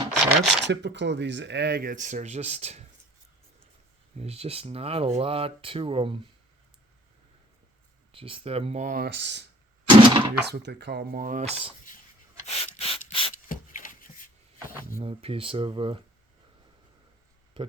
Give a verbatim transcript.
So that's typical of these agates. They're just, there's just not a lot to them. Just that moss. I guess what they call moss. Another piece of uh,